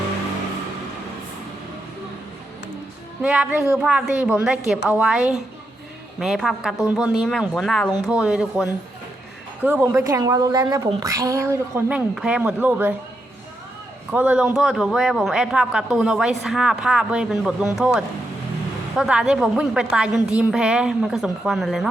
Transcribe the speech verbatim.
นี่ครับนี่คือภาพที่ผมได้เก็บเอาไว้แม้ภาพการ์ตูนพวกนี้แม่งหัวหน้าลงโทษเลยทุกคนคือผมไปแข่งวาโลแรนต์แล้วผมแพ้เลยทุกคนแม่งแพ้หมดรูปเลยเขาเลยลงโทษผมว่าผมแอดภาพการ์ตูนเอาไว้ห้าภาพไว้เป็นบทลงโทษตอนที่ผมวิ่งไปตายจนทีมแพ้มันก็สมควรนั่นแหละเนาะ